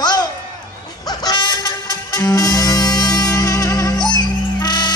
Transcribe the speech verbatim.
Oh.